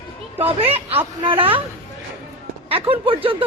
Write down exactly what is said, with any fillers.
তবে আপনারা এখন পর্যন্ত